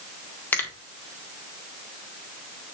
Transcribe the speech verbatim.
(no speech)